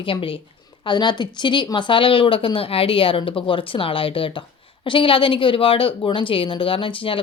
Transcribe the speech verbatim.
കഴിക്കുമ്പോഴേ അതിനകത്ത് ഇച്ചിരി മസാലകളൂടെ ഒന്ന് ആഡ് ചെയ്യാറുണ്ട് ഇപ്പോൾ കുറച്ച് നാളായിട്ട് കേട്ടോ. പക്ഷേങ്കിൽ അതെനിക്ക് ഒരുപാട് ഗുണം ചെയ്യുന്നുണ്ട്. കാരണം വെച്ച് കഴിഞ്ഞാൽ